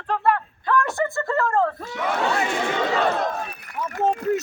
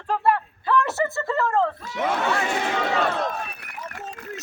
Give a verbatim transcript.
Karşı çıkıyoruz.